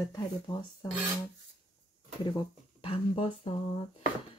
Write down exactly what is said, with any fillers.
느타리 버섯, 그리고 밤버섯,